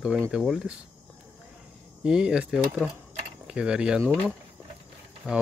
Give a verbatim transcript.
ciento veinte voltios y este otro quedaría nulo.